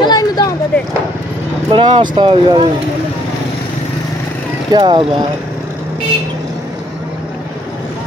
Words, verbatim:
बना उस्ताद यार, क्या बात।